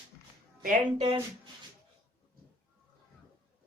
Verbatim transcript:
पेंटन